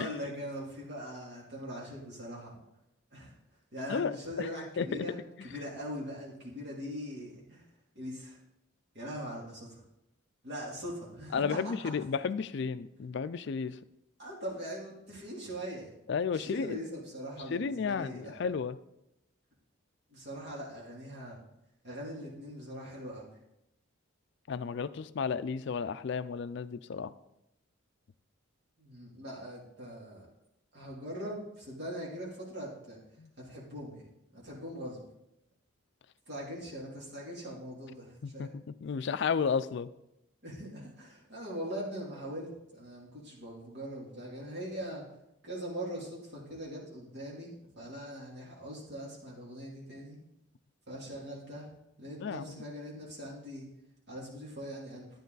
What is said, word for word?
لكن في بقى تامر عاشور بصراحه، يعني انا مش قادر اقول كبيره كبيره قوي بقى، الكبيره دي اليسا، يا لهوي على صوتها، لا صوتها. انا بحب شيرين، بحب شيرين، ما بحبش اليسا. اه طب يعني متفقين شويه. ايوه شيرين شيرين. واليسا بصراحه شيرين بالنسبه لي يعني لا. حلوه. بصراحه لا، اغانيها اغاني الاتنين بصراحه حلوه قوي. انا ما جربتش اسمع لا اليسا ولا احلام ولا الناس دي بصراحه. مم، لا انت هجرب صدقني، هيجيلك فتره هت... هتحبهم، ايه هتحبهم غصب. تستعجلش، ما تستعجلش على الموضوع ده، فاهم. مش هحاول اصلا. انا والله يا ابني لما حاولت انا ما كنتش بجرب بتاع كده. هي كذا مره صدفه كده جت قدامي، فلا يعني عاوزت اسمع الاغنيه دي تاني، فشغلتها لا لقيت يا نفسي عم. فجاه، لقيت نفسي عندي على سبوتيفاي يعني ألبوم.